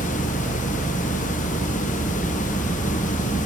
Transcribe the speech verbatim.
(no speech)